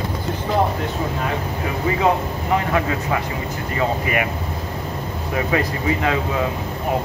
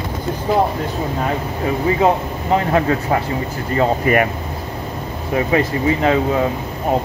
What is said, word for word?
To start this one now, uh, we got nine hundred flashing, which is the R P M. So basically we know um, our